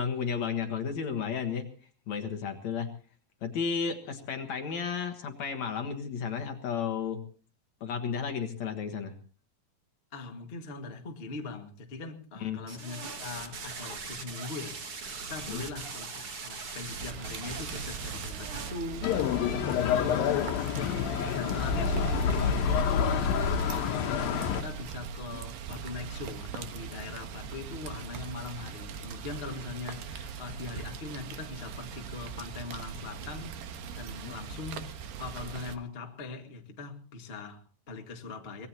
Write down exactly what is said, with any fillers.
Emang punya bank Jakarta sih lumayan ya. Main satu-satu lah. Berarti eh, spend time-nya sampai malam itu di sana atau bakal pindah lagi nih setelah dari sana? Ah, mungkin saran dari aku gini Bang. Jadi kan eh, Hmm. kalau misalnya kita ada waktu seminggu ya, kita bolehlah eh, eh, spend setiap harinya itu belajar dari negara satu, perjalanannya kita bisa ke Batu Night Show atau di daerah Batu itu warnanya malam hari. Kemudian kalau misalnya uh, di hari akhirnya kita bisa pergi ke Pantai Malang Selatan dan langsung uh, kalau misalnya emang capek ya kita bisa balik ke Surabaya